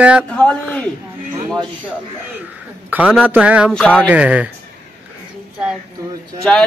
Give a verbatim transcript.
खाना तो है, हम खा गए हैं। चाय